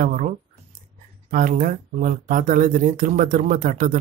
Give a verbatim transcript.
வரும் பாருங்கள். உங்களுக்கு பார்த்தாலே தெரியும். திரும்ப திரும்ப தட்ட